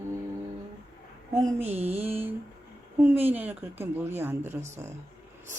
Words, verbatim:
홍미인, 홍미인에는 그렇게 물이 안 들었어요.